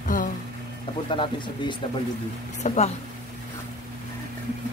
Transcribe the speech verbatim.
Oh. Napunta natin sa D S W D. Isa pa.